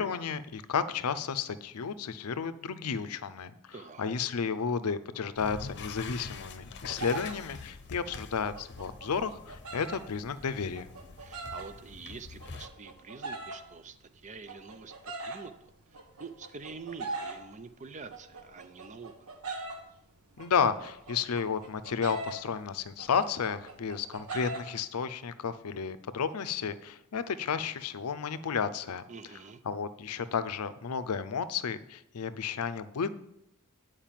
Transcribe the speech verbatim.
и как часто статью цитируют другие ученые. А если выводы подтверждаются независимыми исследованиями и обсуждаются в обзорах, это признак доверия. А вот есть ли простые признаки, что статья или новость по климату, ну, скорее миф или манипуляция, а не наука? Да, если вот материал построен на сенсациях, без конкретных источников или подробностей, это чаще всего манипуляция. Угу. А вот еще также много эмоций и обещаний быть